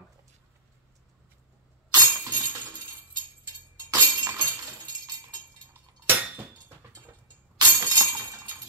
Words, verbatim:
(no speech)